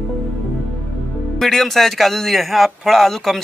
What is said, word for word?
medium size काजू दिए हैं, आप थोड़ा आलू कम